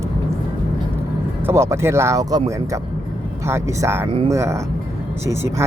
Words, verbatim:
เขาบอกประเทศลาวก็เหมือนกับภาคอีสานเมื่อ สี่สิบห้า